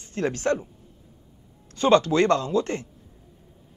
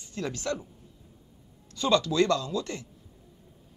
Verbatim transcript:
style bisalo so bato boye barango te